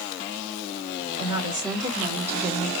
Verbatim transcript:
And not a cent of money to get me